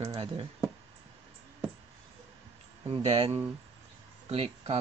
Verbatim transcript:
rather, and then click